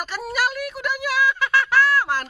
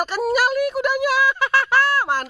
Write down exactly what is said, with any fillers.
Kenyal nih kudanya. Mantap.